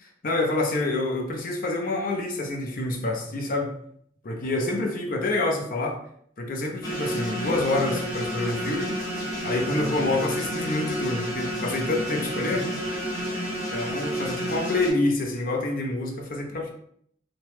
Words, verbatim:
Não, eu falo assim, eu, eu preciso fazer uma, uma lista assim de filmes para assistir, sabe? Porque eu sempre fico, até legal você falar, porque eu sempre fico assim, duas horas para escolher um filme, aí quando eu coloco, eu assisto quinze minutos tudo, porque passei tanto tempo escolhendo, então fazer tipo uma playlist, assim, igual tem de música, fazer pra